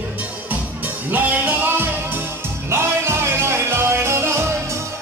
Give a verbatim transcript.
Lie, lie, lie, lie, lie, lie, lie,